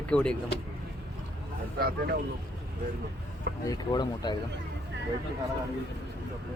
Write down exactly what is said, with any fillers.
केवढी एकदम एक केवढा मोठा एकदम